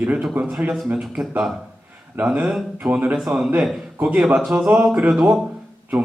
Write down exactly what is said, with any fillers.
일을 조금 살렸으면 좋겠다라는 조언을 했었는데 거기에 맞춰서 그래도